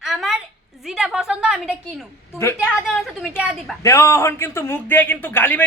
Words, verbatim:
আমার যেটা পছন্দ আমি এটা কিনু তুমি টাকা দেও না তুমি টাকা দিবা দেও হন কিন্তু মুখ দিয়ে কিন্তু গালি